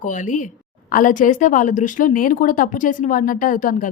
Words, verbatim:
కోవాలి. అలా చేస్తే వాళ్ళ దృష్టిలో నేను కూడా తప్పు చేసిన వాడినట్టు అవుతాను కదా.